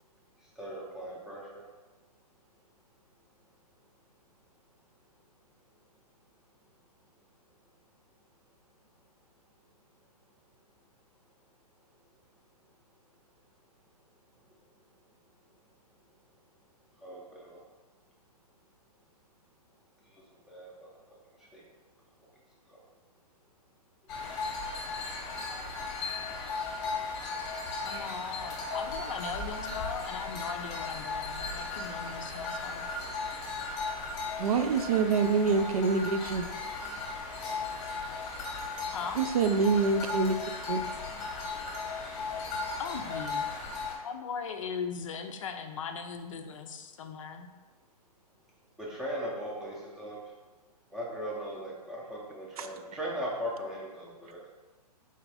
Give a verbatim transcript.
Start applying pressure. Why is it that medium can we get you? Huh? You said medium can we get you? Oh, my boy is in Trenton minding his business somewhere. But Trenton of all places, though, my girl knows, like, I fucking with Trenton. Trenton not far from him, though.